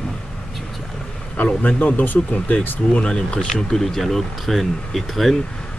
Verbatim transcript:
Alors maintenant, dans ce contexte où on a l'impression que le dialogue traîne et traîne,